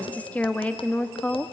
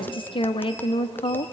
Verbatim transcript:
to scare away at the North Pole.